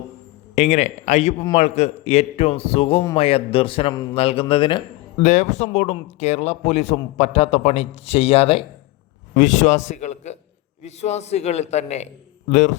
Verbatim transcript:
ഇങ്ങനെ അയ്യപ്പന്മാർക്ക് ഏറ്റവും സുഗമമായ ദർശനം നൽകുന്നതിന് ദേവസ്വം ബോർഡും കേരള പോലീസും പറ്റാത്ത പണി ചെയ്യാതെ വിശ്വാസികൾക്ക് വിശ്വാസികളിൽ തന്നെ ദർശനം